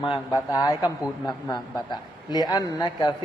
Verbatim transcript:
mak batai kamput mak mak batai lian nak